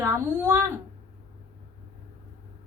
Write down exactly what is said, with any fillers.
เสือม่วง